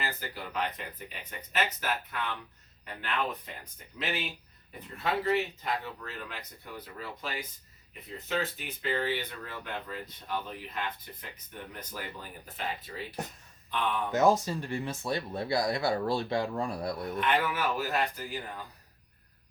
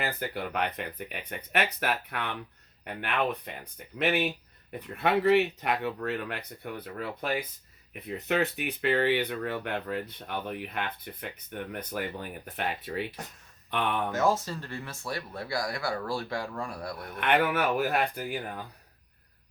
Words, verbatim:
Fanstick, go to buy fanstick x x x dot com. And now with Fanstick Mini, if you're hungry, Taco Burrito Mexico is a real place. If you're thirsty, Sperry is a real beverage, although you have to fix the mislabeling at the factory. Um, they all seem to be mislabeled. They've got they've had a really bad run of that lately. I don't know. We'll have to, you know,